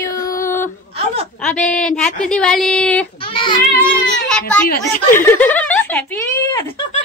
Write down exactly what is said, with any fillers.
अबेन happy Diwali happy happy